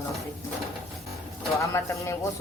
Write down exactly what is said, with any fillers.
તો આમાં તમને ઓછું